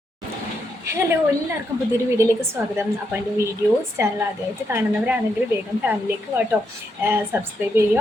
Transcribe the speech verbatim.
Hello എല്ലാവർക്കും പുതിയൊരു വീഡിയോയിലേക്ക് സ്വാഗതം. അപ്പോൾ എൻ്റെ വീഡിയോസ് ചാനൽ ആദ്യമായിട്ട് കാണുന്നവരാണെങ്കിൽ വേഗം ഫാമിലിയിലേക്ക് വാട്ടോ സബ്സ്ക്രൈബ് ചെയ്യുക,